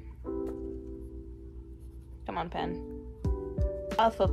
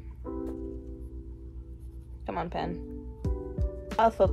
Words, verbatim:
Come on, pen. I'll flip